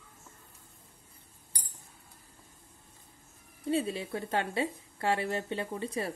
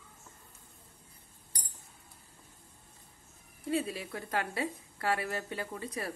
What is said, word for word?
ഇനി ഇതിലേക്ക് ഒരു തണ്ട് കറിവേപ്പില കൂടി ചേർക്കാം.